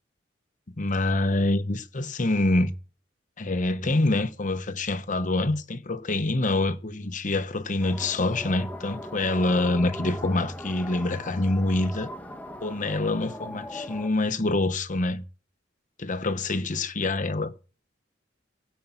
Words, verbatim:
Mas, assim, é, tem, né? Como eu já tinha falado antes, tem proteína. Hoje em dia, a proteína de soja, né? Tanto ela naquele formato que lembra carne moída, ou nela num formatinho mais grosso, né? Que dá para você desfiar ela.